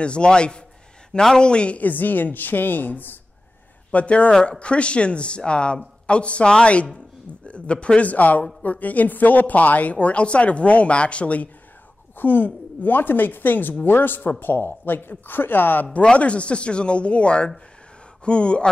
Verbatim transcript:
his life, not only is he in chains, but there are Christians uh, outside the prison, uh, in Philippi, or outside of Rome actually, who want to make things worse for Paul. Like uh, brothers and sisters in the Lord who are